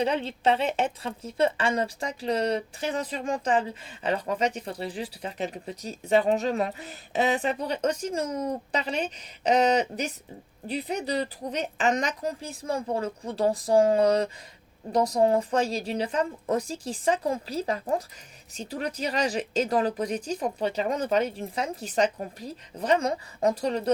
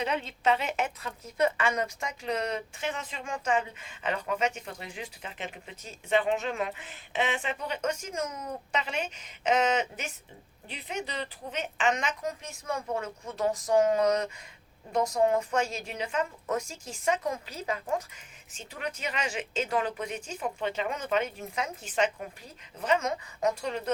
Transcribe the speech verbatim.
Cela lui paraît être un petit peu un obstacle très insurmontable, alors qu'en fait il faudrait juste faire quelques petits arrangements. Euh, ça pourrait aussi nous parler euh, des, du fait de trouver un accomplissement pour le coup dans son, euh, dans son foyer, d'une femme aussi qui s'accomplit. Par contre, si tout le tirage est dans le positif, on pourrait clairement nous parler d'une femme qui s'accomplit vraiment entre le